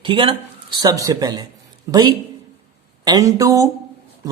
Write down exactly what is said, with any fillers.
ठीक है ना। सबसे पहले भाई एन टू